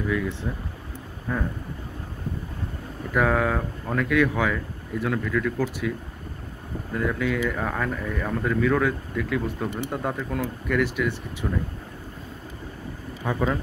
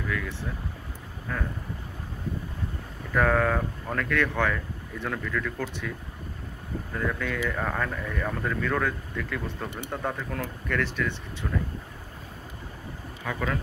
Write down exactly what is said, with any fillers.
হয়ে গেছে। হ্যাঁ, এটা অনেকেরই হয়, এই জন্য ভিডিওটি করছি। আপনি আমাদের মিররে দেখলেই বুঝতে পারবেন তার দাঁতের কোনো ক্যারেজ টেরেজ কিচ্ছু নেই। হা করেন।